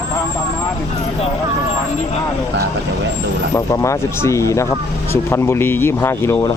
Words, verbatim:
บางปะมาสิบสี่โลสุพรรณยี่สิบห้าโลก็จะแวะดูละบางปะมาสิบสี่นะครับสุพรรณบุรียี่สิบห้ากิโลนะ